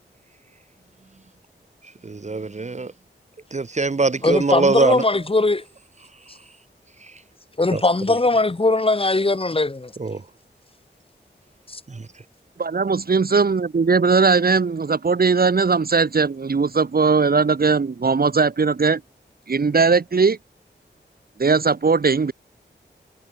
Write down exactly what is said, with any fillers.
ഇത് അവര് തീർച്ചയായും ബാധിക്കുമെന്നുള്ളതാണ്. മണിക്കൂർ ഒരു പന്ത്രണ്ട് മണിക്കൂറുള്ള ന്യായീകരണം ഉണ്ടായിരുന്നു. പല മുസ്ലിംസും പി ജെ ബ്രദർ അതിനെ സപ്പോർട്ട് ചെയ്ത് തന്നെ സംസാരിച്ച യൂസഫ് ഏതാണ്ടൊക്കെ Muhammad സാഹിബിനൊക്കെ indirectly they are supporting